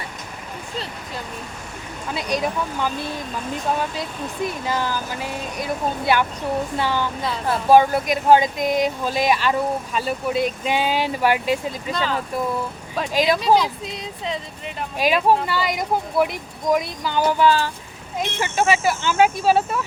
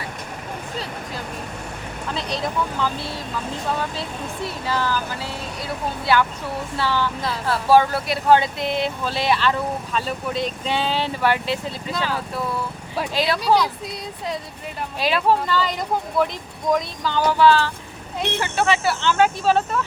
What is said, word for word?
খুশি হচ্ছি আমি, মানে এইরকম মামি মাম্মি বাবা পেয়ে খুশি না, মানে এরকম যে আফসোস না বড় লোকের ঘরেতে হলে আরো ভালো করে গ্র্যান্ড বার্থডে সেলিব্রেশন হতো, এইরকম এরকম না, এরকম গরিব গরিব মা বাবা এই ছোট্টখাটো আমরা কি বলতো